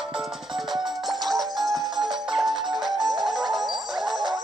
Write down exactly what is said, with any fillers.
(no speech)